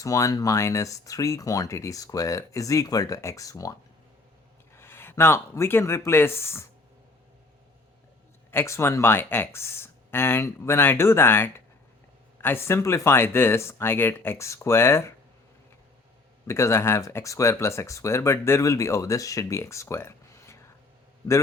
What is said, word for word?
one minus three quantity square is equal to x one. Now we can replace x one by x, and when I do that, I simplify this, I get x square because I have x square plus x square, but there will be, oh, this should be x square.